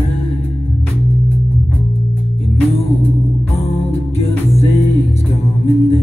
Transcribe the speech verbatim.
You know all the good things coming there.